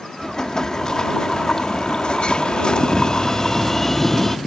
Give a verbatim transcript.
(no speech)